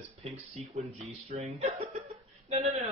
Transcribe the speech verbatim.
This pink sequin G-string. No, no, no, no.